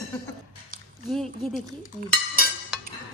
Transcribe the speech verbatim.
ये ये देखिए, ये